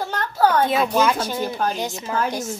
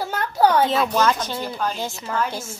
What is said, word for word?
my party. If you're watching this, Marcus.